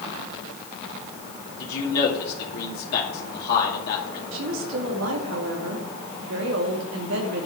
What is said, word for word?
Did you notice the green specks on the hide of that wrench? She was still alive, however, very old and bedridden.